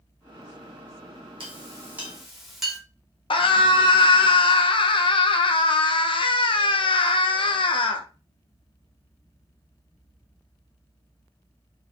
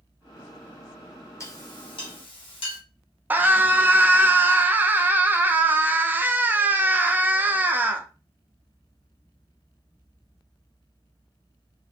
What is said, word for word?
(no speech)